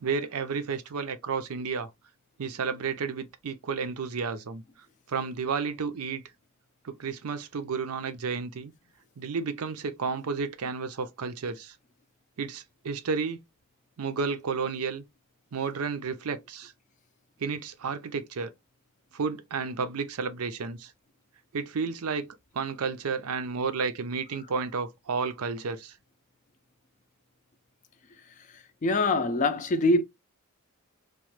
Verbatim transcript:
where every festival across India is celebrated with equal enthusiasm. From Diwali to Eid to Christmas to Guru Nanak Jayanti, Delhi becomes a composite canvas of cultures. Its history, Mughal, colonial, modern, reflects in its architecture, food, and public celebrations. It feels like one culture and more like a meeting point of all cultures. Yeah, Lakshadweep